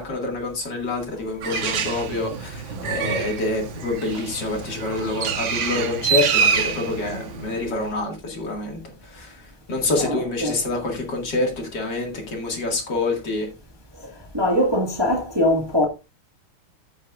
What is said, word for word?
tra una canzone e l'altra ti coinvolgono proprio, eh, ed è proprio bellissimo partecipare ad un loro, ad un loro concerto, ma credo proprio che me ne rifarò un altro sicuramente. Non so se tu invece sei stata a qualche concerto ultimamente, che musica ascolti. No, io concerti ho un po'.